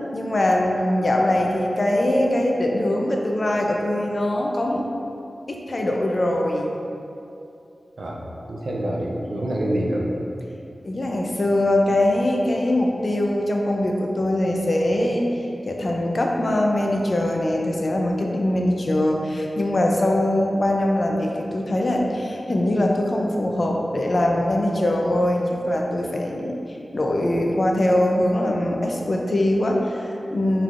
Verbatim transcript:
Nhưng mà dạo này thì cái cái định hướng về tương lai của tôi nó có một ít thay đổi rồi. À, thế là định hướng là cái gì nữa? Ý là ngày xưa cái cái mục tiêu trong công việc của tôi thì sẽ trở thành cấp uh, manager này, tôi sẽ là marketing manager. Nhưng mà sau ba năm làm việc thì tôi thấy là hình như là tôi không phù hợp để làm manager thôi, chắc là tôi phải đổi qua theo hướng làm expertise quá. Uhm,